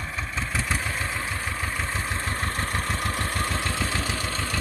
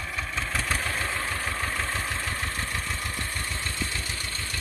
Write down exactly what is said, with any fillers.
(no speech)